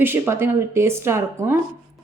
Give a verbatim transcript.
Fish பார்த்திங்கன்னா டேஸ்ட்டாக இருக்கும்.